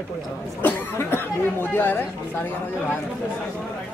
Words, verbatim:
मोदी आ रहा है साढ़े ग्यारह बजे बाहर।